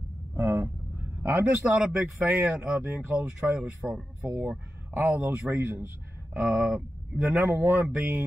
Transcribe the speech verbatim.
Uh, I'm just not a big fan of the enclosed trailers for, for all those reasons. Uh, the number one being